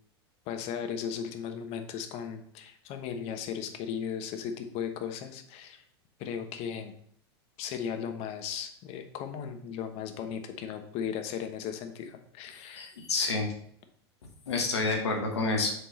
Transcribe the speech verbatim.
pasar esos últimos momentos con familia, seres queridos, ese tipo de cosas, creo que sería lo más eh, común, lo más bonito que uno pudiera hacer en ese sentido. Sí, estoy de acuerdo con eso.